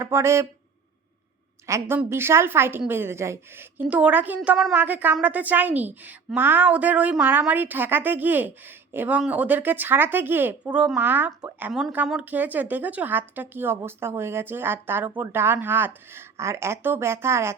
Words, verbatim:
তারপরে একদম বিশাল ফাইটিং বেঁধে যায়। কিন্তু ওরা কিন্তু আমার মাকে কামড়াতে চায়নি। মা ওদের ওই মারামারি ঠেকাতে গিয়ে এবং ওদেরকে ছাড়াতে গিয়ে পুরো মা এমন কামড় খেয়েছে, দেখেছো হাতটা কি অবস্থা হয়ে গেছে, আর তার উপর ডান হাত, আর এত ব্যথা আর